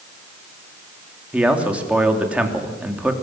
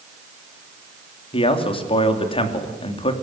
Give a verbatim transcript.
He also spoiled the temple and put